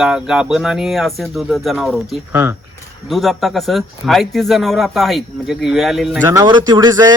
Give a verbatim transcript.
गाभण आणि असे दूध जनावर होती. दूध आता कसं आहे ती जनावर आता आहेत म्हणजे वेळ आलेली नाही जनावर तेवढीच आहे.